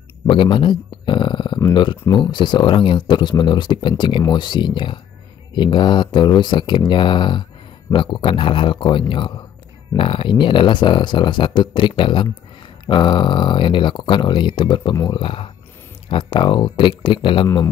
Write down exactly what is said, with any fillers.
Bagaimana uh, menurutmu seseorang yang terus-menerus dipancing emosinya hingga terus akhirnya melakukan hal-hal konyol? Nah, ini adalah salah, salah satu trik dalam uh, yang dilakukan oleh YouTuber pemula, atau trik-trik dalam